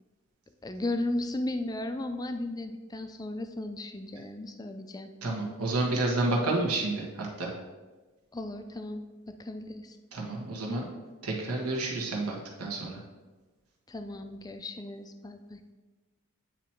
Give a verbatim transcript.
Görür müsün bilmiyorum ama dinledikten sonra sana düşüncelerimi söyleyeceğim. Tamam. O zaman birazdan bakalım mı şimdi hatta? Olur, tamam, bakabiliriz. Tamam. O zaman tekrar görüşürüz sen baktıktan sonra. Tamam, görüşürüz. Bay bay.